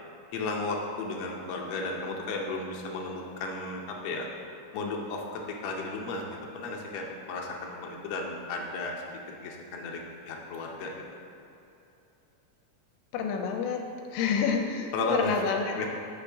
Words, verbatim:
hilang waktu dengan keluarga dan kamu tuh kayak belum bisa menemukan, apa ya, mode off ketika lagi di rumah gitu, pernah nggak sih kayak merasakan momen itu dan ada sedikit gesekan dari pihak keluarga gitu? Pernah banget Pernah banget? pernah banget. Oke.